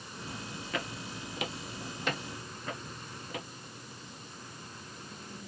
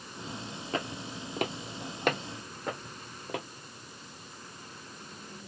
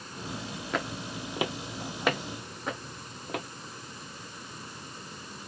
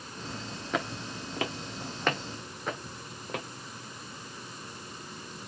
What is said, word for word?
(no speech)